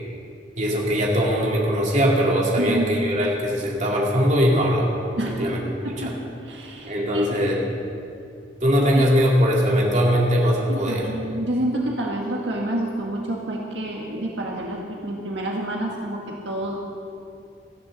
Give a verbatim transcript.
Y eso que ya todo el mundo me conocía, pero sabían que yo era el que se sentaba al fondo y no hablaba, simplemente escuchaba. Entonces, tú no tengas miedo por eso, eventualmente vas a poder. Mm, yo siento que tal vez lo que a mí me asustó mucho fue que, y para hacer las, pri- mis primeras semanas, como que todos